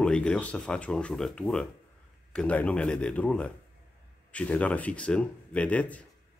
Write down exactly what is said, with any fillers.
E greu să faci o înjurătură când ai numele de Drulă și te doară fix în, vedeți?